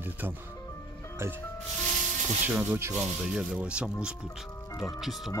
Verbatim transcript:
Ide tamo. Ajde. Ko će nam doći vamo da jede, ovo je samo usput. Da čisto malo.